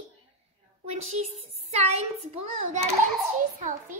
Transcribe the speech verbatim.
when she signs blue, that means she's healthy.